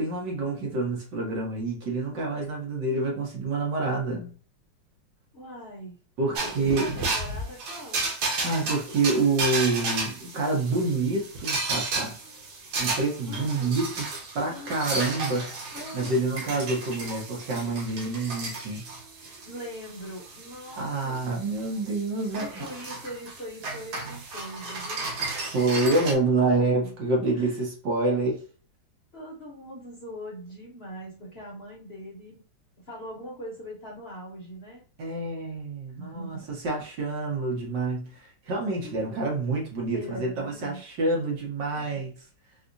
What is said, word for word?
Tem um amigão que entrou nesse programa aí que ele nunca mais na vida dele vai conseguir uma namorada. Uai. Porque. Namorada como? Ah, porque o, o cara bonito, tá, tá. Um preto bonito pra caramba. Mas ele não casou com a mulher porque a mãe dele não tinha. Lembro. Nossa. Ah, meu Deus. Isso, isso, isso, isso. Eu lembro na época que eu peguei esse spoiler. Todo mundo zoou demais, porque a mãe dele falou alguma coisa sobre ele estar no auge, né? É, nossa, se achando demais. Realmente, ele era um cara muito bonito, mas ele tava se achando demais.